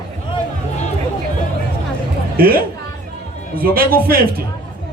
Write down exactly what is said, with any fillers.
Eh? Uzobego fifty.